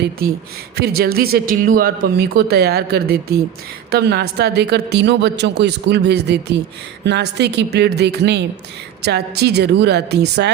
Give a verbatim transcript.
देती, फिर जल्दी से टिल्लू और पम्मी को तैयार कर देती। तब नाश्ता देकर तीनों बच्चों को स्कूल भेज देती। नाश्ते की प्लेट देखने चाची ज़रूर आती। शायद